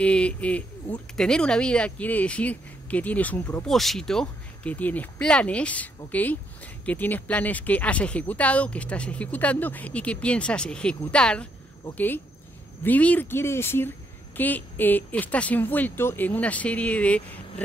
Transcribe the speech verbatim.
Eh, eh, tener una vida quiere decir que tienes un propósito, que tienes planes, ¿ok? Que tienes planes que has ejecutado, que estás ejecutando y que piensas ejecutar, ¿ok? Vivir quiere decir que eh, estás envuelto en una serie de